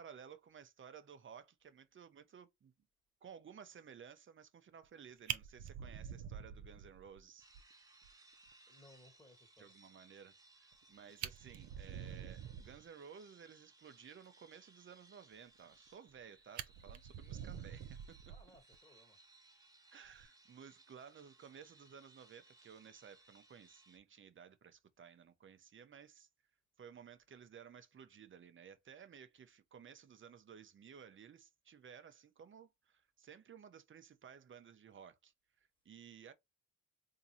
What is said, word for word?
paralelo com uma história do rock que é muito, muito com alguma semelhança, mas com um final feliz. Eu não sei se você conhece a história do Guns N' Roses. Não, não conheço a história. De alguma maneira. Mas assim, é... Guns N' Roses, eles explodiram no começo dos anos noventa. Ó. Sou velho, tá? Tô falando sobre música velha. Ah, não, sem problema. Lá no começo dos anos noventa, que eu nessa época não conhecia, nem tinha idade pra escutar ainda, não conhecia, mas foi o momento que eles deram uma explodida ali, né? E até meio que começo dos anos dois mil ali, eles tiveram, assim, como sempre uma das principais bandas de rock. E a